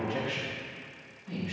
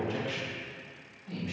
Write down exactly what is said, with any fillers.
protection.